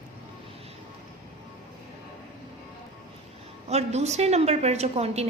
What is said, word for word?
और दूसरे नंबर पर जो कॉन्टिनेंट